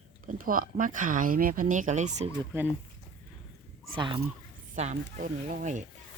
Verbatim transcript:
เพิ่นเพาะมาขายแม่พันนี้ก็เลยซื้อเพิ่นสามสามต้นร้อย